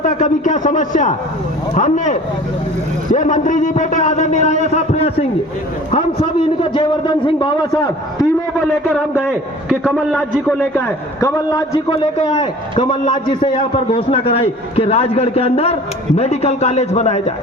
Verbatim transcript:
कभी क्या समस्या हमने ये मंत्री जी बेटे आदरणीय राजा साहब प्रिया सिंह जी, हम सब इनको जयवर्धन सिंह बाबा साहब तीनों को लेकर हम गए कि कमलनाथ जी को लेकर आए, कमलनाथ जी को लेकर आए, कमलनाथ जी से यहाँ पर घोषणा कराई कि राजगढ़ के अंदर मेडिकल कॉलेज बनाया जाए।